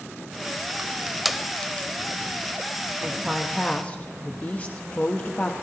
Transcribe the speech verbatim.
As time passed, the beasts closed about